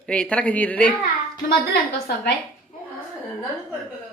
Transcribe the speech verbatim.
రే తలక తీరు రే నువ్వు మధ్యలో అనుకొస్తావు అబ్బాయి